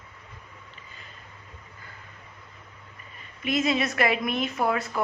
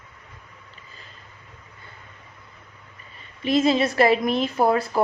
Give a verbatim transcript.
Please angels guide me for Scott.